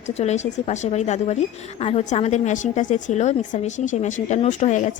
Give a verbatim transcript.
তো চলে এসেছি পাশের বাড়ি দাদু বাড়ি। আর হচ্ছে আমাদের মেশিনটা যে ছিল মিক্সার মেশিন, সেই মেশিনটা নষ্ট হয়ে গেছে।